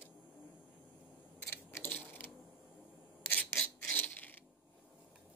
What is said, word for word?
(no speech)